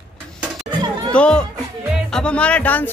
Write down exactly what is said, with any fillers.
तो अब हमारा डांस